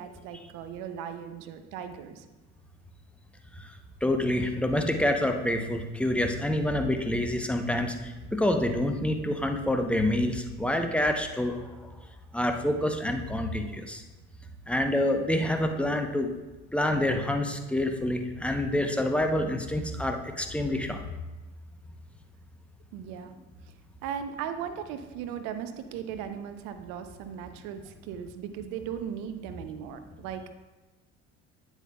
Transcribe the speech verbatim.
Cats like uh, you know lions or tigers. Totally. Domestic cats are playful, curious, and even a bit lazy sometimes because they don't need to hunt for their meals. Wild cats, though, are focused and contagious, and uh, they have a plan to plan their hunts carefully, and their survival instincts are extremely sharp. Yeah. And I wonder if, you know, domesticated animals have lost some natural skills because they don't need them anymore. Like